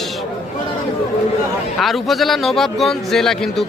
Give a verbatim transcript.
আর উপজেলা নবাবগঞ্জ জেলা কিন্তু